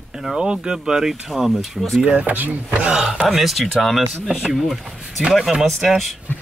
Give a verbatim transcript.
And our old good buddy Thomas from What's B F G. I missed you, Thomas. I missed you more. Do you like my mustache?